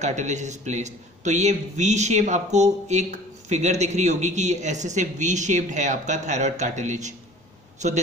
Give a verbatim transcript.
Cartilage is placed. तो ये V shape आपको एक फिगर दिख रही होगी कि ऐसे से वी शेप्ड है आपका थायराइड कार्टिलेज। सो